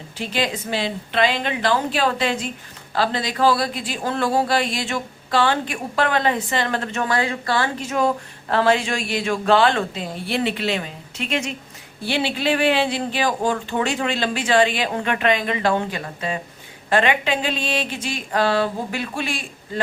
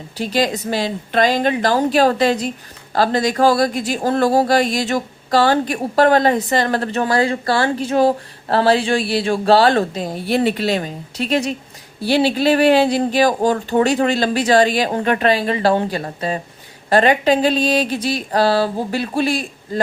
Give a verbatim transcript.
ठीक है। इसमें ट्रायंगल डाउन क्या होता है जी, आपने देखा होगा कि जी उन लोगों का ये जो कान के ऊपर वाला हिस्सा है, मतलब जो हमारे जो कान की जो हमारी जो ये जो गाल होते हैं ये निकले हुए हैं, ठीक है जी, ये निकले हुए हैं जिनके और थोड़ी थोड़ी लंबी जा रही है, उनका ट्रायंगल डाउन कहलाता है। रेक्टेंगल ये है कि जी आ, वो बिल्कुल ही